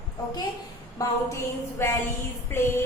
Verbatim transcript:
Okay, mountains, valleys, plains.